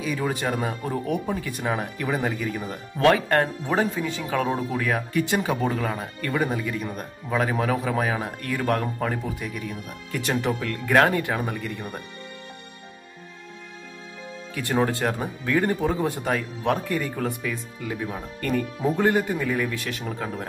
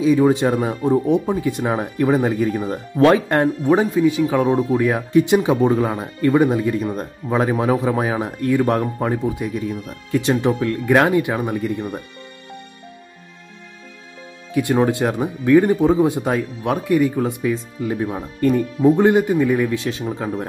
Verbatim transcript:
ഏരിയയോട് ചേർന്ന് ഒരു ഓപ്പൺ കിച്ചനാണ് ഇവിടെ നൽകിയിരിക്കുന്നത്. വൈറ്റ് ആൻഡ് വുഡൻ ഫിനിഷിംഗ് കളറോട് കൂടിയ കിച്ചൺ കബോർഡുകളാണ് ഇവിടെ നൽകിയിരിക്കുന്നത്. വളരെ മനോഹരമായാണ് ഈ ഒരു ഭാഗം പണി പൂർത്തിയാക്കിയിരിക്കുന്നത്. കിച്ചൺ ടോപ്പിൽ ഗ്രാനൈറ്റ് ആണ് നൽകിയിരിക്കുന്നത്. കിച്ചനോട് ചേർന്ന് വീടിന് പുറകുവശത്തായി വർക്ക് ഏരിയയ്ക്കുള്ള സ്പേസ് ലഭ്യമാണ്. ഇനി മുകളിലത്തെ നിലയിലെ വിശേഷങ്ങൾ കണ്ടുവരാം.